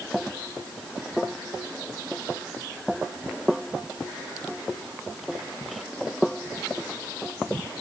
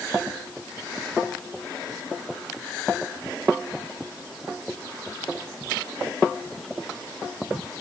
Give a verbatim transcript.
(no speech)